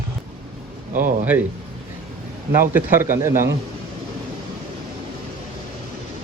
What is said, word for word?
oh hei nau te thar kan enang